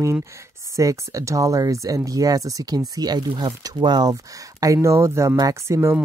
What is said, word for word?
six dollars. And yes, as you can see, I do have twelve. I know the maximum